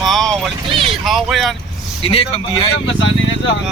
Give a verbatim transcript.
Wow, wali tahu kan? Ini kembali.